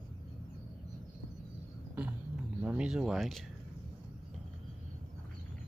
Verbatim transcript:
Mommy's awake.